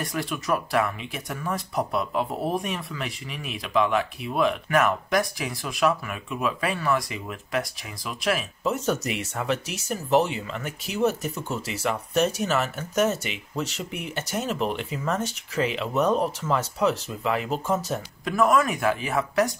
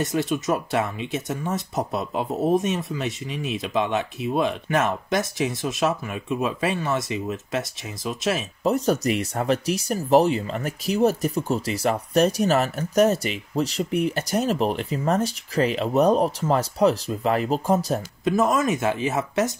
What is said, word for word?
this little drop down, you get a nice pop-up of all the information you need about that keyword. Now, Best Chainsaw Sharpener could work very nicely with Best Chainsaw Chain. Both of these have a decent volume and the keyword difficulties are thirty-nine and thirty, which should be attainable if you manage to create a well-optimized post with valuable content. But not only that, you have Best